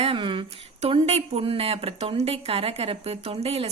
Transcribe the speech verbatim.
தொண்டை புண்ணு, அப்புறம் தொண்டை கரகரப்பு, தொண்டையில